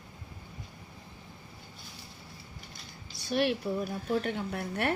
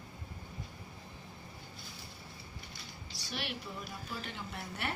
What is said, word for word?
So இப்போ நான் போட்டிருக்கேன் பாருங்கள்.